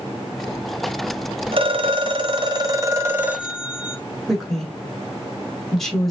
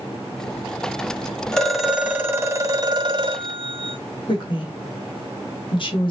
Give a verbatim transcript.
Quickly, and she was